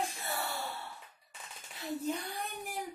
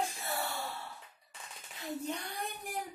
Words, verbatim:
Allá en el